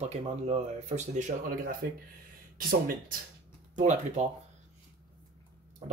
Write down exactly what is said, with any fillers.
Pokémon là, First Edition holographique qui sont mint pour la plupart.